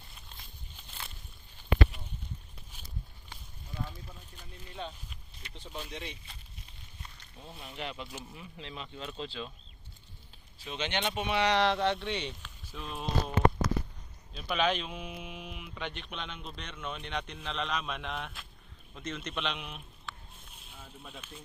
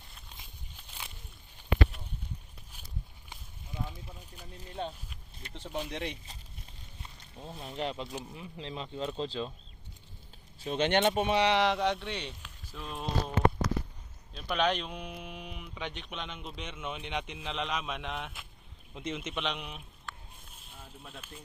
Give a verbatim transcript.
Oh. Marami pa ng tinanim nila dito sa boundary. Oh, mangga. Pag hmm, may mga Q R codes oh. So, ganyan lang po mga ka-agri. So, yun pala, yung project pala ng gobyerno, hindi natin nalalaman na unti-unti palang uh, dumadating.